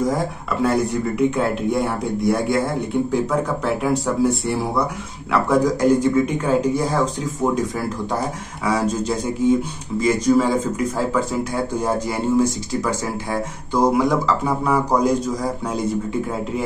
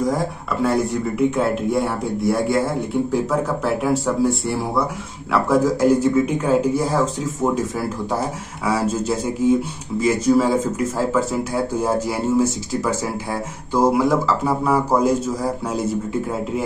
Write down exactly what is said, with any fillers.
जो है अपना एलिजिबिलिटी क्राइटेरिया यहाँ पे दिया गया है, लेकिन पेपर का पैटर्न सब में सेम होगा। आपका जो एलिजिबिलिटी क्राइटेरिया है वो सिर्फ वो डिफरेंट होता है, जो जैसे कि बीएचयू में अगर पचपन परसेंट है तो या जेएनयू में साठ परसेंट है, तो मतलब अपना अपना कॉलेज जो है अपना एलिजिबिलिटी क्राइटेरिया